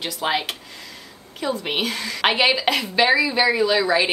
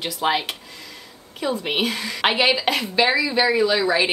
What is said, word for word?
just like kills me. I gave a very, very low rating